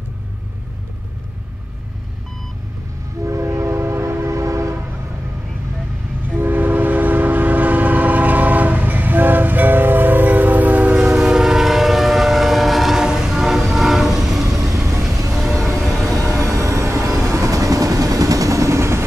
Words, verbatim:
(no speech)